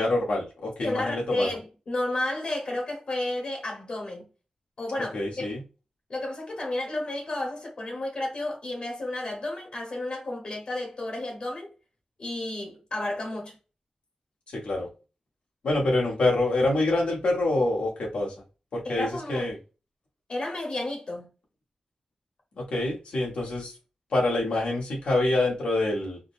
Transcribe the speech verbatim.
normal, ok, Pierna imagen de tomato. de normal de creo que fue de abdomen. O bueno, Ok, que sí. lo que pasa es que también los médicos a veces se ponen muy creativos y en vez de hacer una de abdomen, hacen una completa de tórax y abdomen y abarca mucho. Sí, claro. Bueno, pero en un perro, ¿era muy grande el perro o, o qué pasa? Porque Era dices como, que, era medianito. ok, sí, entonces para la imagen sí cabía dentro del,